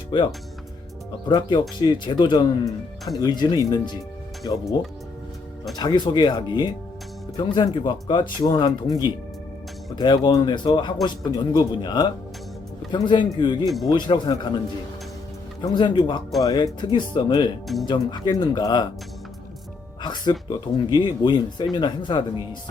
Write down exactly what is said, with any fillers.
주시고요. 어, 불합격 혹시 재도전한 의지는 있는지 여부, 어, 자기소개하기, 평생교육학과 지원한 동기, 어, 대학원에서 하고 싶은 연구 분야, 평생교육이 무엇이라고 생각하는지, 평생교육학과의 특이성을 인정하겠는가, 학습, 또 동기, 모임, 세미나, 행사 등이 있습니다.